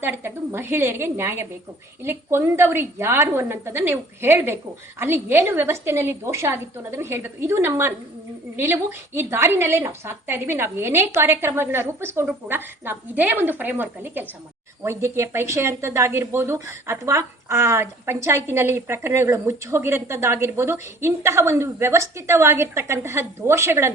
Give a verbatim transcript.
ಮಾತಾಡ್ತದ್ದು ಮಹಿಳೆಯರಿಗೆ ನ್ಯಾಯ ಬೇಕು. ಇಲ್ಲಿ ಕೊಂದವರು ಯಾರು ಅನ್ನೋಂಥದ್ದನ್ನು ನೀವು ಹೇಳಬೇಕು. ಅಲ್ಲಿ ಏನು ವ್ಯವಸ್ಥೆಯಲ್ಲಿ ದೋಷ ಆಗಿತ್ತು ಅನ್ನೋದನ್ನು ಹೇಳಬೇಕು. ಇದು ನಮ್ಮ ನಿಲುವು. ಈ ದಾರಿನಲ್ಲೇ ನಾವು ಸಾಕ್ತಾ ಇದ್ದೀವಿ. ನಾವು ಏನೇ ಕಾರ್ಯಕ್ರಮಗಳನ್ನ ರೂಪಿಸ್ಕೊಂಡ್ರು ಕೂಡ ನಾವು ಇದೇ ಒಂದು ಫ್ರೇಮ್ವರ್ಕ್ ಅಲ್ಲಿ ಕೆಲಸ ಮಾಡ್ತೀವಿ. ವೈದ್ಯಕೀಯ ಪರೀಕ್ಷೆ ಅಂತದ್ದಾಗಿರ್ಬೋದು, ಅಥವಾ ಆ ಪಂಚಾಯತಿನಲ್ಲಿ ಪ್ರಕರಣಗಳು ಮುಚ್ಚಿ ಹೋಗಿರೋಂಥದ್ದಾಗಿರ್ಬೋದು, ಇಂತಹ ಒಂದು ವ್ಯವಸ್ಥಿತವಾಗಿರ್ತಕ್ಕಂತಹ ದೋಷಗಳನ್ನು